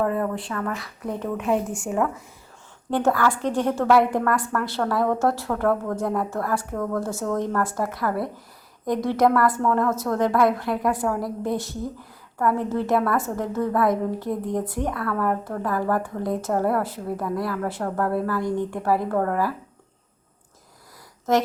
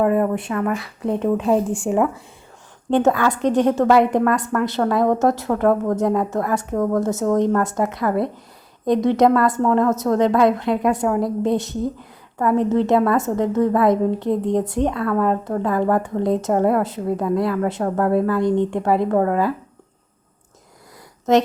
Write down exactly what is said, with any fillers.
পরে অবশ্য আমার প্লেটে উঠাই দিছিল। কিন্তু আজকে যেহেতু বাড়িতে মাছ মাংস নাই, ও তো ছোটো বোঝে না, তো আজকে ও বলতেছে ওই মাছটা খাবে। এই দুইটা মাছ মনে হচ্ছে ওদের ভাই বোনের কাছে অনেক বেশি, তো আমি দুইটা মাছ ওদের দুই ভাই বোনকে দিয়েছি। আমার তো ডাল ভাত হলেই চলে, অসুবিধা নেই, আমরা সবভাবে মানিয়ে নিতে পারি বড়রা।